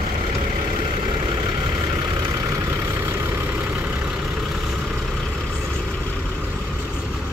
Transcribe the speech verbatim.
(no speech)